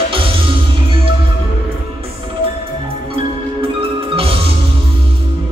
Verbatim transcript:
(no speech)